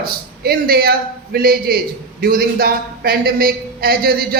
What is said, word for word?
in their villages during the pandemic as a result